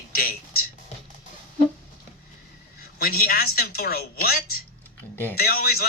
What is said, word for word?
date. When he asked them for a what, they always